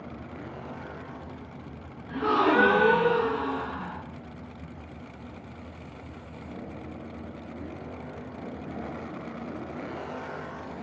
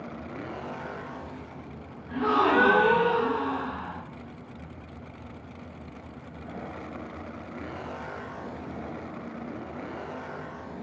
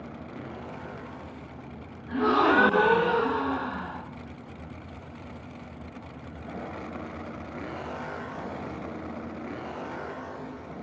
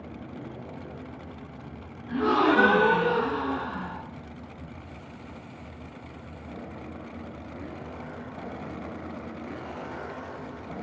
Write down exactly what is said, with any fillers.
(no speech)